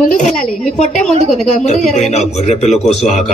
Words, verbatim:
ముందుకు వెళ్ళాలి. మీ పొట్టే ముందుకు ఉంది. ముందుకు జరగండి. గొర్రె పిల్ల కోసం